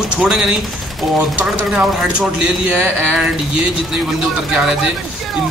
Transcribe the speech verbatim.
छोड़ेंगे नहीं। और तगड़े तगड़े यहाँ पर हेडशॉट ले लिया है एंड ये जितने भी बंदे उतर के आ रहे थे